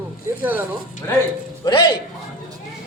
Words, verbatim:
ఒరేయ్ ఒరేయ్